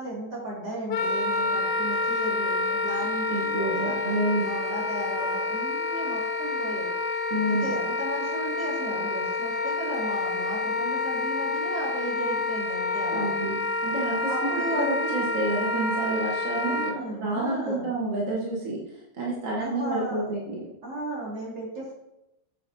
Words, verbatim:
ఎంత పడ్డాయంటే నేను కట్టుకున్న చీరలు, నేను ప్లానింగ్ అయ్యో! చేసుకొని ఎలా కట్టుకుందాం, ఎలా తయారవుదాం అన్నీ మొత్తం పోయాయి. అయితే హ్మ్. ఎంత వర్షం అంటే అసలు ఏమన్నా గెస్ట్‌లు వస్తే కదా! మా మా కుటుంబ సభ్యుల మధ్యనే ఆ పెళ్లి జరిగిపోయింది అంతే అలాగా. అవును. అంటే అప్పుడు అకస్మాత్తుగా అప్పుడు వచ్చేస్తాయి గదా! కొన్నిసార్లు వర్షాలు హ్మ్. ఆ! రావనుకుంటాము వెదర్ చూసి. కానీ సడెన్‌గా ఆ! పడిపోతాయి. ఆ! మేము పెట్టే